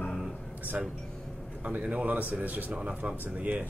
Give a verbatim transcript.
Um, so, I mean, in all honesty, there's just not enough months in the year.